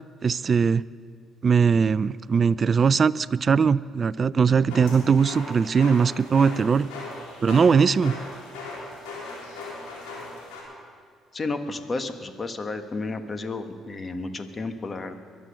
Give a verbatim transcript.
Este, me, me interesó bastante escucharlo, la verdad, no sabía que tenía tanto gusto por el cine, más que todo de terror, pero no, buenísimo. Sí, no, por supuesto, por supuesto, ¿verdad? Yo también aprecio eh, mucho tiempo, la verdad.